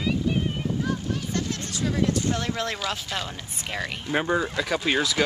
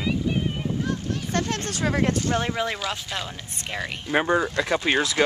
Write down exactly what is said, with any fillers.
Sometimes this river gets really, really rough though, and it's scary. Remember a couple years ago